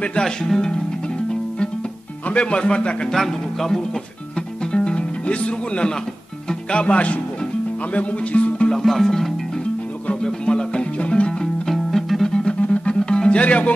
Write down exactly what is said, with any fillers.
Bedash Ambe Marfata Katandu Kabul Kofe Nisrugu Nana Kaba Shubo Ambe Muchi Sukulamba Nokorobe Kumala Kanjam Jerry